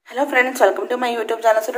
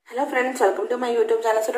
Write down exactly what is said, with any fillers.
Hello friends, welcome to my YouTube channel.